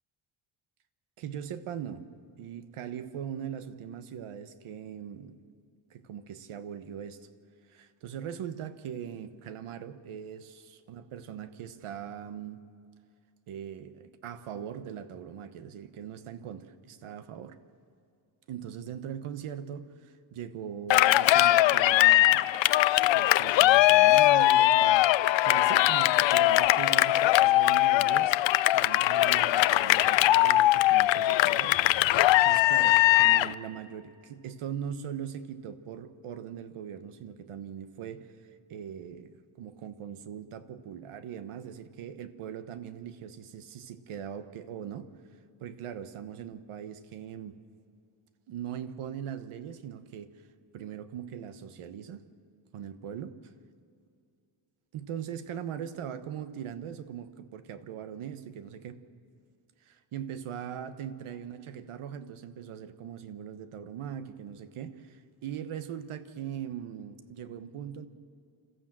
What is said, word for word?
Que yo sepa, no. Y Cali fue una de las últimas ciudades que, mm, que como que se abolió esto. Entonces resulta que Calamaro es una persona que está mm, eh, a favor de la tauromaquia, es decir, que él no está en contra, está a favor. Entonces dentro del concierto llegó una señora que, que le pareció amable, que así como que quería que él participara en ellos, además de manera pues gratuitamente, que muchos se quedaron. Entonces claro, como la mayoría, esto no solo se quitó por orden del gobierno, sino que también fue eh, como con consulta popular y demás, es decir, que el pueblo también eligió si se si, si quedaba o, que, o no, porque claro, estamos en un país que no impone las leyes, sino que primero como que las socializa con el pueblo. Entonces Calamaro estaba como tirando eso, como que porque aprobaron esto y que no sé qué. Y empezó a, te trae una chaqueta roja, entonces empezó a hacer como símbolos de tauromaquia, que no sé qué. Y resulta que mm, llegó un punto